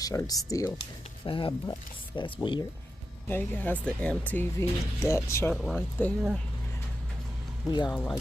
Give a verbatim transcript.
Shirt's still five bucks. That's weird. Hey guys, the M T V, that shirt right there. We all like